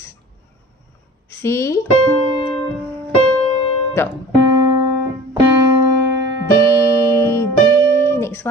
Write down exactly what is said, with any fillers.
C, go. D, D, next one.